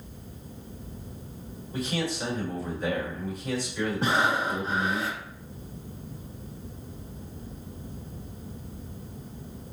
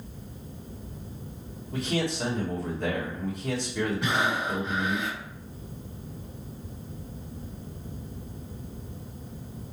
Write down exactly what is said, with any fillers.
We can't send him over there, and we can't spare the time to build him.